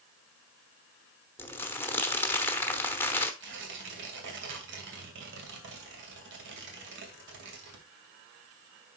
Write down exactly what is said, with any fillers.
(no speech)